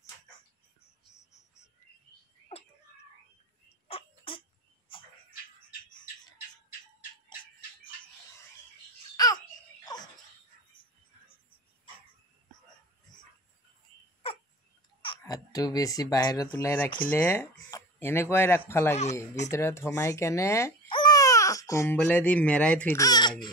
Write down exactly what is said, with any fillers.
হাতটো বেশি বাহিৰত উলাই ৰাখিলে এনেকুৱাই ৰাখবা লাগে ভিতৰত সোমাই কেনে কম্বলে দি মেৰাই থৈ দিব লাগে।